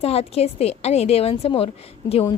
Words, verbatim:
हात खेचते आणि देवांसमोर घेऊन